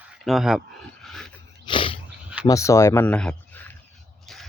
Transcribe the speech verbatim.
เนาะครับมาซอยมันนะครับ